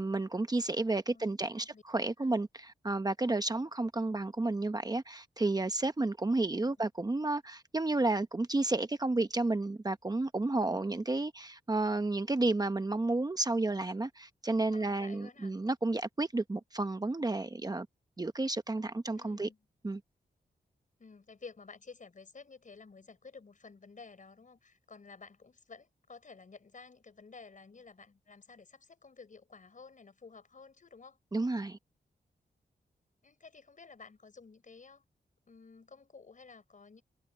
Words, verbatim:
Mình cũng chia sẻ về cái tình trạng sức khỏe của mình, ờ, và cái đời sống không cân bằng của mình như vậy á, thì, ờ, sếp mình cũng hiểu và cũng, ơ, giống như là, cũng chia sẻ cái công việc cho mình và cũng ủng hộ những cái, ờ, những cái điều mà mình mong muốn sau giờ làm á. Cho nên là, ừm, nó cũng giải quyết được một phần vấn đề, ờ, giữa cái sự căng thẳng trong công việc. Ừm. Ừm. Ừm, cái việc mà bạn chia sẻ với sếp như thế là mới giải quyết được một phần vấn đề đó, đúng không? Còn là bạn cũng s vẫn có thể là nhận ra những cái vấn đề là như là bạn làm sao để sắp xếp công việc hiệu quả hơn này, nó phù hợp hơn chứ, đúng không? Đúng rồi. Ừm, thế thì không biết là bạn có dùng những cái, ơ, ừm, công cụ hay là có những